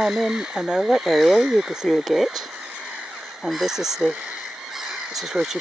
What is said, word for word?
I'm in another area you could through a gate, and this is the this is what you